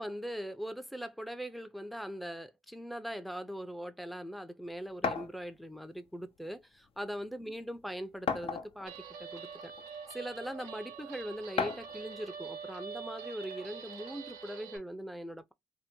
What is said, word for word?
வந்து ஒரு சில புடவைகளுக்கு வந்து அந்த சின்னதா ஏதாவது ஒரு ஓட்டைலாம் இருந்தா, அதுக்கு மேல ஒரு எம்ப்ராய்டரி மாதிரி குடுத்து, அத வந்து மீண்டும் பயன்படுத்துறதுக்கு பாட்டிக்கிட்ட குடுத்துட்டேன். சிலதெல்லாம் அந்த மடிப்புகள் வந்து லைட்டா கிழிஞ்சிருக்கும். அப்புறம் அந்த மாதிரி ஒரு இரண்டு, மூன்று புடவைகள் வந்து நான் என்னோட